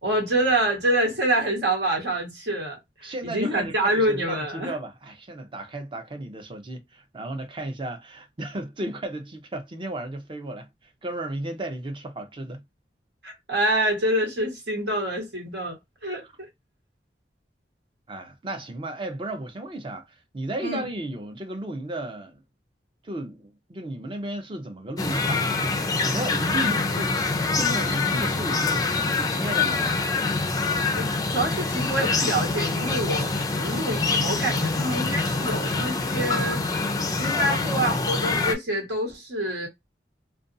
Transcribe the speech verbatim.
我真的真的现在很想马上去，已经现在就看你看你想加入你手机上的机票们。吧。哎，现在打开打开你的手机，然后呢看一下最快的机票，今天晚上就飞过来，哥们儿明天带你去吃好吃的。哎，真的是心动了，心动。啊，那行吧。哎，不是，我先问一下，你在意大嗯，利有这个露营的，就就你们那边是怎么个露营法？我耳听是是那种一室一厅，是那种吗？主要是其实我也不了解，因为我不露营，我感觉他们应该是有一些，应该户外活动这些都是